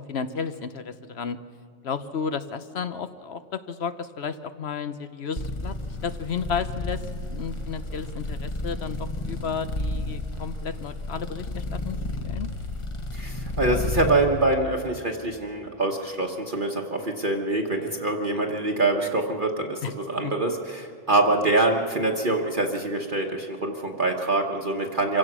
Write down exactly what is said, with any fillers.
finanzielles Interesse dran. Glaubst du, dass das dann oft auch dafür sorgt, dass vielleicht auch mal ein seriöses Blatt sich dazu hinreißen lässt, ein finanzielles Interesse dann doch über die komplett neutrale Berichterstattung zu stellen? Also das ist ja bei, bei den Öffentlich-Rechtlichen ausgeschlossen, zumindest auf offiziellen Weg. Wenn jetzt irgendjemand illegal bestochen wird, dann ist das was anderes. Aber deren Finanzierung ist ja sichergestellt durch den Rundfunkbeitrag und somit kann ja